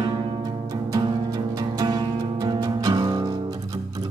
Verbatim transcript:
(no speech)